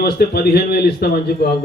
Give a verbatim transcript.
వస్తే పదిహేను వేలు ఇస్తామని చెప్పి